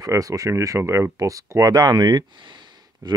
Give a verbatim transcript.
S osiemdziesiąt L poskładany,